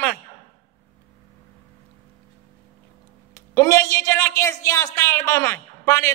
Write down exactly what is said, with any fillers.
Cum e zice la chestia asta albă, mă? Pane